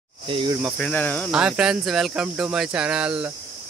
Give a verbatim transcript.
మా friend. Hi friends, welcome to my channel.